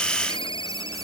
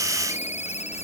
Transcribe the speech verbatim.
(no speech)